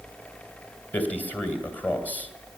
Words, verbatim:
fifty-three across.